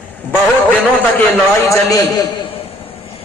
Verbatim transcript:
बहुत दिनों तक ये लड़ाई चली।